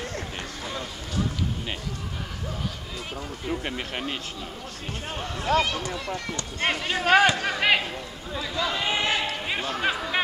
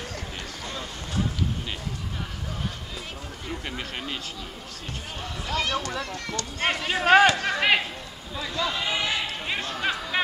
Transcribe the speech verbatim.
Ναι. Друга механична.